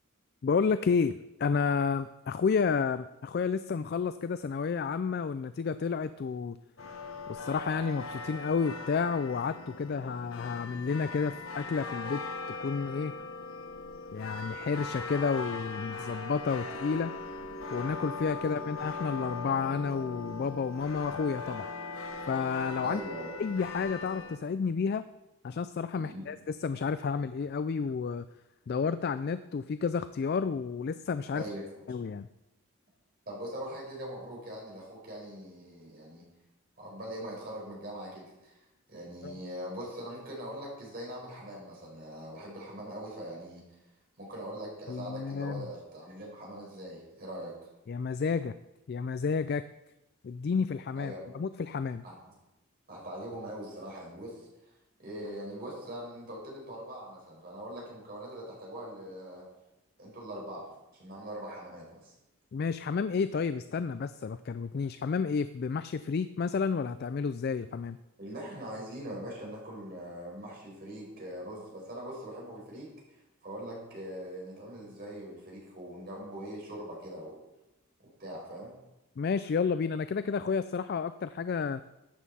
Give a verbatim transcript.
بقول لك ايه، انا اخويا اخويا لسه مخلص كده ثانويه عامه والنتيجه طلعت و... والصراحه يعني مبسوطين قوي وبتاع، وقعدتوا كده ه- هعمل لنا كده في اكله في البيت تكون ايه يعني حرشه كده ومتظبطه وتقيله، وناكل فيها كده منها احنا الاربعه، انا وبابا وماما واخويا طبعا. فلو عندك اي حاجه تعرف تساعدني بيها، عشان الصراحه محتاج لسه مش عارف هعمل ايه قوي، ودورت على النت وفي كذا اختيار ولسه مش عارف ايه قوي يعني. طب بص، اول حاجه كده مبروك يعني لاخوك يعني يعني عقبال ايه ما يتخرج من الجامعه كده. يعني بص، انا ممكن اقول لك ازاي نعمل حمام مثلا. يعني انا بحب الحمام قوي، فيعني ممكن اقول لك اساعدك اللي هو سلام. تعمل لنا حمام ازاي. ايه رايك؟ يا مزاجك يا مزاجك، اديني في الحمام، ايوه. بموت في الحمام. هت- هتعجبهم قوي الصراحه. يعني بص، إيه يعني بص يعني انت قلت لي انتوا اربعه مثلا، فانا اقول لك المكونات اللي تحتاجوها ل- انتوا الاربعه عشان نعمل اربع حمامات مثلا. ماشي، حمام ايه؟ طيب استنى بس ما تكروتنيش، حمام ايه؟ بمحشي فريك مثلا ولا هتعمله ازاي الحمام؟ اللي احنا عايزينه يا باشا ناكل آه، محشي فريك آه، رز. بس انا بص بحبه بالفريك، فاقول لك آه، يعني يتعمل ازاي بالفريك وجنبه ايه شوربه كده و- وبتاع، فاهم؟ ماشي يلا بينا. انا كده كده اخويا الصراحه اكتر حاجه